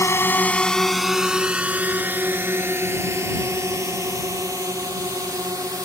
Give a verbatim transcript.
(no speech)